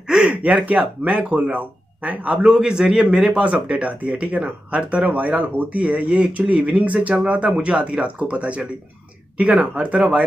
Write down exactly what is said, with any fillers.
यार क्या मैं खोल रहा हूँ है, आप लोगों के जरिए मेरे पास अपडेट आती है, ठीक है ना, हर तरफ वायरल होती है। ये एक्चुअली इवनिंग से चल रहा था, मुझे आधी रात को पता चली, ठीक है ना, हर तरफ वायरल